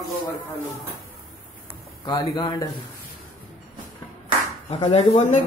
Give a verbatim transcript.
गोबर खा लो काली गांड है। बोलने